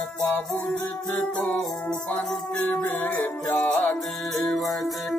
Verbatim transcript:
पाबुजी तो पंक्ति बेख्या देव